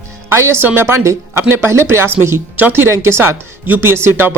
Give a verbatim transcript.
I A S Saumya Pandey अपने पहले प्रयास में ही चौथी रैंक के साथ यूपीएससी टॉपर